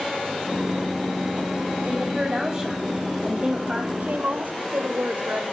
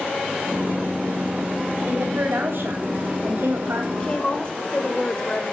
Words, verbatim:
And the third outshot, I think Fox came on for the word ready.